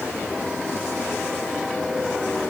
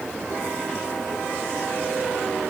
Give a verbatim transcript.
(no speech)